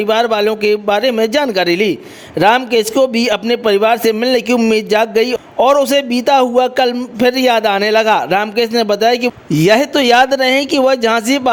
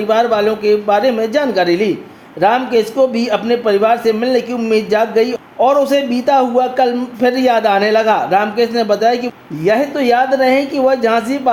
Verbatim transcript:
परिवार वालों के बारे में जानकारी ली। रामकेश को भी अपने परिवार से मिलने की उम्मीद जाग गई और उसे बीता हुआ कल फिर याद आने लगा। रामकेश ने बताया कि यह तो याद रहे कि वह झांसी